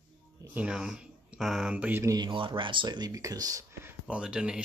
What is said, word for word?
you know, um, but he's been eating a lot of rats lately because of all the donations.